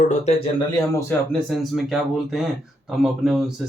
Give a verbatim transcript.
होता है जनरली हम उसे अपने सेंस में क्या बोलते हैं, तो हम अपने उनसे